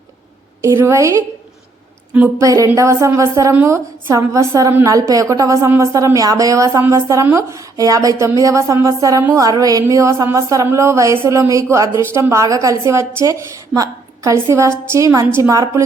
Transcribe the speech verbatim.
ఇరవై ముప్పై రెండవ సంవత్సరము సంవత్సరం నలభై ఒకటవ సంవత్సరం యాభైవ సంవత్సరము యాభై తొమ్మిదవ సంవత్సరము అరవై ఎనిమిదవ సంవత్సరంలో వయసులో మీకు అదృష్టం బాగా కలిసి వచ్చే కలిసి వచ్చి మంచి మార్పులు